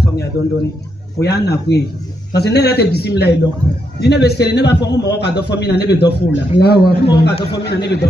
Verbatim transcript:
faamuya dɔɔni dɔɔni o y'a nakun ye parce que ne yɛrɛ tɛ bisimila ye dɔn ni ne bɛ seli ne b'a fɔ ko mɔgɔ ka dɔ fɔ min na ne bɛ dɔ fɔ o la ni mɔgɔ ka dɔ fɔ min na ne bɛ dɔ